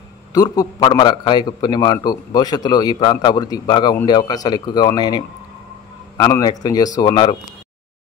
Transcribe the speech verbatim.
తూర్పు పడమర కలయిక పూర్ణిమ అంటూ భవిష్యత్తులో ఈ ప్రాంత అభివృద్ధి బాగా ఉండే అవకాశాలు ఎక్కువగా ఉన్నాయని ఆనందం వ్యక్తం చేస్తూ ఉన్నారు.